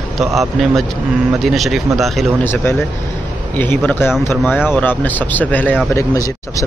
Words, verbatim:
तो आपने मदीना शरीफ में दाखिल होने से पहले यहीं पर क़याम फरमाया और आपने सबसे पहले यहाँ पर एक मस्जिद सबसे